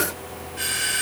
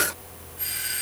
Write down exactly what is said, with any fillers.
(no speech)